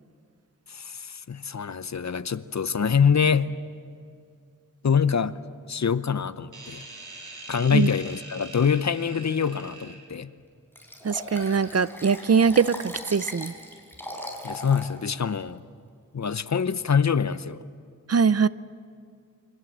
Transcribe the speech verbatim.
そうなんですよ。だからちょっとその辺でどうにかしようかなと思って考えてはいるんですよ。なんかどういうタイミングで言おうかなと思って。確かになんか夜勤明けとかきついっすね。いや、そうなんですよ。で、しかも、私今月誕生日なんですよ。はいはい。